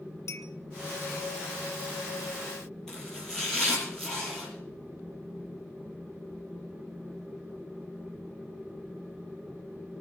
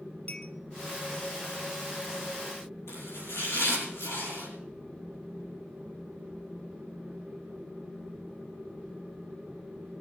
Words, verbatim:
(no speech)